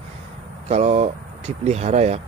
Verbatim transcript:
kalau dipelihara ya.